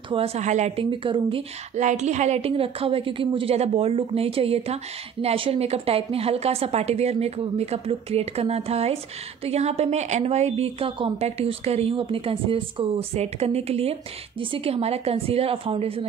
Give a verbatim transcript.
थोड़ा सा हाईलाइटिंग भी करूँगी। लाइटली हाईलाइटिंग रखा हुआ है क्योंकि मुझे ज़्यादा बोल्ड लुक नहीं चाहिए था, नेचुरल मेकअप टाइप में हल्का सा party wear makeup look create करना था गाइस। तो यहाँ पे मैं एन वाई बी का कॉम्पैक्ट यूज़ कर रही हूँ अपने कंसीलर्स को सेट करने के लिए, जिससे कि हमारा कंसीलर और फाउंडेशन